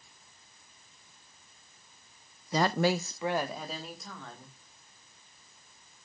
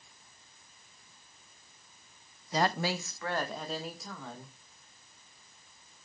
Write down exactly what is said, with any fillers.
That may spread at any time.